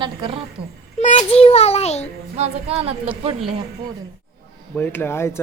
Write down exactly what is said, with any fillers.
नाटक राहतो माझी वाला आहे माझं कानातलं पडलं ह्या पोरीनं बघितलं आईचं